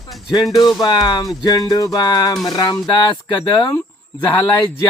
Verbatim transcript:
झेंडू बाम झेंडू बाम रामदास कदम झालाय